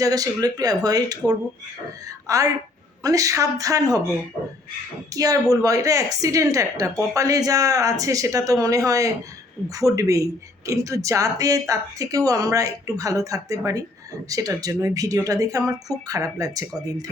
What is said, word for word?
জায়গা সেগুলো একটু অ্যাভয়েড করব, আর মানে সাবধান হব। কি আর বলবো, এটা অ্যাক্সিডেন্ট একটা, কপালে যা আছে সেটা তো মনে হয় ঘটবেই, কিন্তু যাতে তার থেকেও আমরা একটু ভালো থাকতে পারি সেটার জন্য এই ভিডিওটা দেখে আমার খুব খারাপ লাগছে কদিন থেকে।